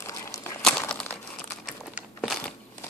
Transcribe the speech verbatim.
(no speech)